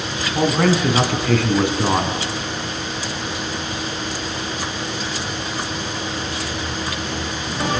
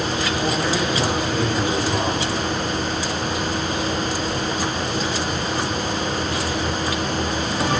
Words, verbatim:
All Bransford application was blocked.